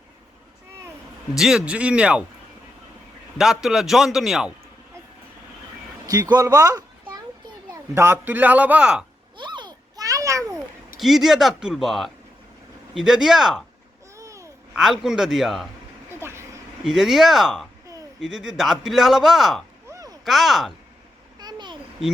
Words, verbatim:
জি ই নিয়ে আও, দাঁত তোলা যন্ত্র নিয়ে আও। কি করবা? দাঁত তুললে হালাবা? কি দিয়ে দাঁত তুলবা? ইদে দিয়া? আল কোনটা দিয়া? ইদে দিয়া? ইদে দিয়ে দাঁত তুললে হালাবা? কাল